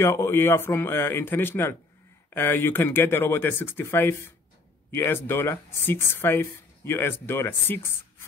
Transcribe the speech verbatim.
You are, you are from uh, international, uh, you can get the robot at sixty-five U S dollar, sixty-five U S dollar, six.